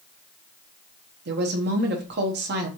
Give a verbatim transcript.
There was a moment of cold silence.